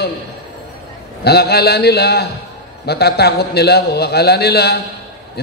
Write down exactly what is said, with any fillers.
Nakakala nila, matatakot nila ako. Akala nila,